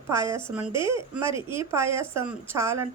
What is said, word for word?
పాయసం అండి. మరి ఈ పాయసం చాలా